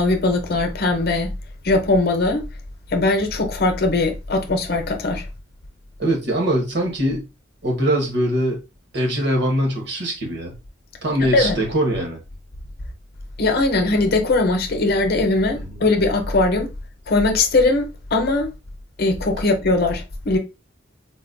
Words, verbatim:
Mavi balıklar, pembe, Japon balığı. Ya bence çok farklı bir atmosfer katar. Evet ya, ama sanki o biraz böyle evcil hayvandan çok süs gibi ya. Tam bir evet. dekor yani. Ya aynen, hani dekor amaçlı ileride evime öyle bir akvaryum koymak isterim ama e, koku yapıyorlar.